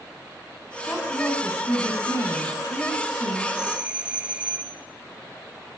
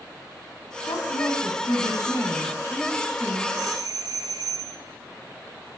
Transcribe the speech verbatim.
Stop closest to this door, please.